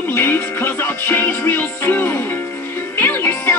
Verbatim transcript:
Leave, cause I'll change real soon. Feel yourself.